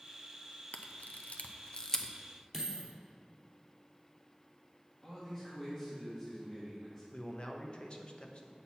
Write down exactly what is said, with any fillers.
All of these coincidences may be. We will now retrace our steps.